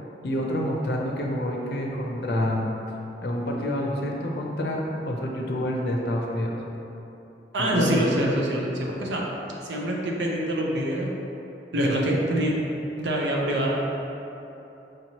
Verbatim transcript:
y otro mostrando que jugó en que contra, en un partido de baloncesto contra otros youtubers de Estados Unidos. Ah, sí, lo sé, eso sí, lo- sí, porque, o sea, siempre estoy pendiente de los videos. Lo que no estoy pendiente de la vida privada.